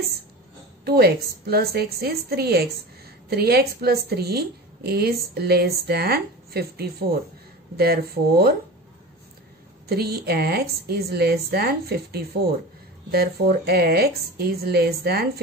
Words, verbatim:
is two x plus x is three x. three x plus three is less than fifty-four. Therefore, three x is less than fifty-four. Therefore, x is less than fifty-four.